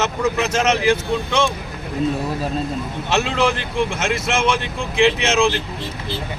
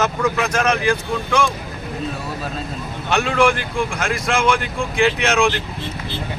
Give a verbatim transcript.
తప్పుడు ప్రచారాలు చేసుకుంటూ అల్లుడో దిక్కు, హరీష్ రావు దిక్కు, కేటీఆర్ దిక్కు